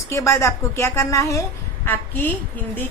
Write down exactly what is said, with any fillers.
उसके बाद आपको क्या करना है, आपकी हिंदी